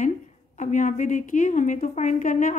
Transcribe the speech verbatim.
अब यहाँ पे देखिए हमें तो फाइंड करना है